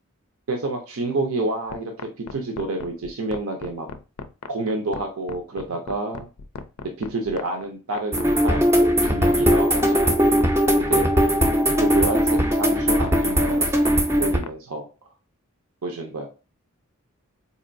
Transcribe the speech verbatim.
그래서 막 주인공이 와 이렇게 비틀즈 노래로 이제 신명나게 막 공연도 하고 그러다가 이제 비틀즈를 아는 다른 사람들이 나와서 보여주는 거야.